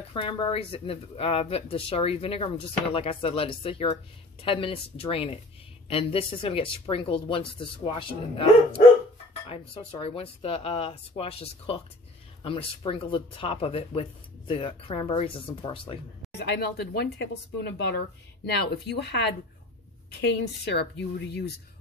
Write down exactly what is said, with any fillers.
cranberries and the, uh, the sherry vinegar. I'm just going to, like I said, let it sit here ten minutes, drain it. And this is going to get sprinkled once the squash, uh, I'm so sorry, once the uh, squash is cooked, I'm going to sprinkle the top of it with the cranberries and some parsley. I melted one tablespoon of butter. Now, if you had cane syrup, you would use